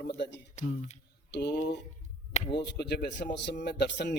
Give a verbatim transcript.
नर्मदा जी, तो वो उसको जब ऐसे मौसम में दर्शन